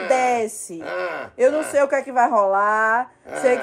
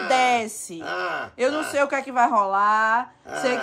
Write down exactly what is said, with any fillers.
Desce. Eu não sei o que é que vai rolar. Sei que